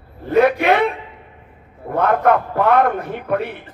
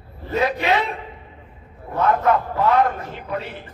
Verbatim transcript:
लेकिन वार्ता पार नहीं पड़ी।